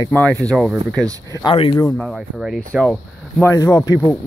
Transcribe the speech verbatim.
Like, my life is over because I already ruined my life already, so might as well people